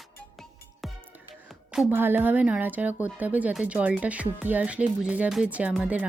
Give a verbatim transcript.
খুব ভালোভাবে নাড়াচাড়া করতে হবে, যাতে জলটা শুকিয়ে আসলে বুঝে যাবে যে আমাদের